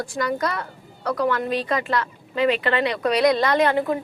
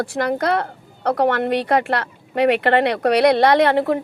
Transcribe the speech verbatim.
వచ్చినాక ఒక one week అట్లా మేము ఎక్కడైనా ఒకవేళ వెళ్ళాలి అనుకుంటే